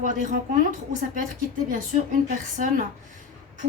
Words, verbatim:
avoir des rencontres ou ça peut être quitter bien sûr une personne